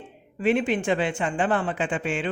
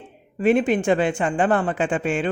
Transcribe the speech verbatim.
వినిపించబోయే చందమామ కథ పేరు